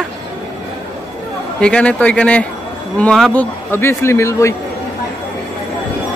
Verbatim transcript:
এখানে তো এখানে মহাভোগ অবভিয়াসলি মিলবই।